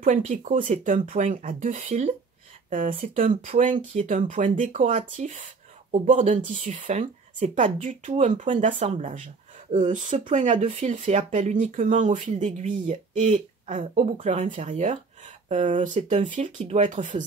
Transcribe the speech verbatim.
point picot, c'est un point à deux fils. Euh, c'est un point qui est un point décoratif au bord d'un tissu fin. C'est pas du tout un point d'assemblage. Euh, ce point à deux fils fait appel uniquement au fil d'aiguille et euh, au boucleur inférieur. Euh, c'est un fil qui doit être faisable.